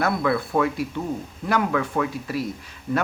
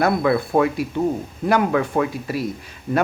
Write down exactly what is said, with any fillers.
number forty-two, number forty-three,